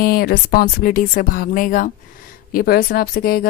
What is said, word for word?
Responsibility से भागने का। ये पर्सन आपसे कहेगा